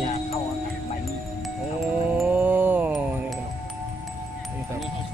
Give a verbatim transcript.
ยาเข้าอากาศใบมีดโอ้นี่ครับ